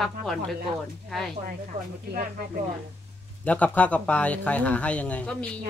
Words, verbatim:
พักผ่อนไปก่อนใช่ใช่ค่ะที่บ้านไปก่อนแล้วกับข้าวกับปลาใครหาให้ยังไงก็มีอยู่